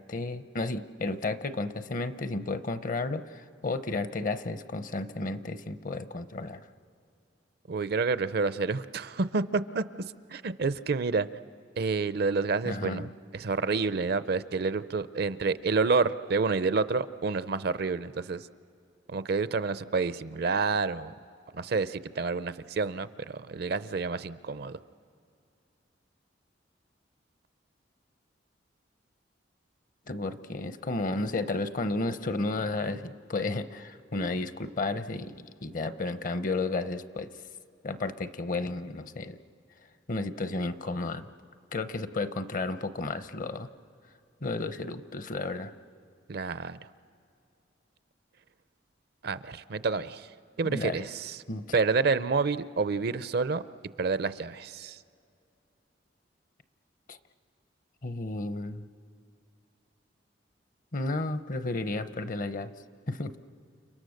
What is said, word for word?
Te- no, sí, eructar constantemente sin poder controlarlo o tirarte gases constantemente sin poder controlarlo. Uy, creo que prefiero los eructos. Es que mira, eh, lo de los gases, bueno, Ajá. es horrible, ¿no? Pero es que el eructo, entre el olor de uno y del otro, uno es más horrible. Entonces, como que el eructo al menos se puede disimular o, o no sé decir que tengo alguna afección, ¿no? Pero el de gases sería más incómodo. Porque es como, no sé, tal vez cuando uno estornuda, ¿sabes? Puede uno disculparse y, y ya, pero en cambio los gases, pues, aparte de que huelen, no sé, una situación incómoda. Creo que se puede controlar un poco más lo, lo de los eructos, la verdad. Claro. A ver, me toca a mí. ¿Qué Dale. prefieres? Ok. ¿Perder el móvil o vivir solo y perder las llaves? Em, no, preferiría perder las llaves.